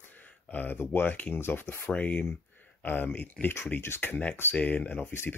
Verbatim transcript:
uh, the workings of the frame. Um, it literally just connects in, and obviously the